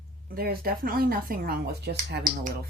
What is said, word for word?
there's definitely nothing wrong with just having a little